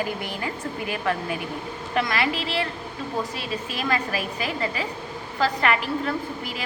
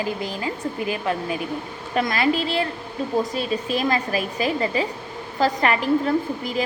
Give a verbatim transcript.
vein and superior pulmonary vein. From anterior to posterior it is same as right side, that is first starting from superior